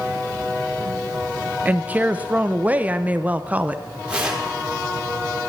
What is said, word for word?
And care thrown away, I may well call it.